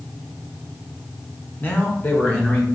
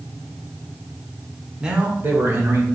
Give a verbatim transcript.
Now they were entering